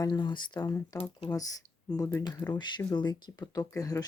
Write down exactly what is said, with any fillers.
стану. Так, у вас будуть гроші, великі потоки грошей.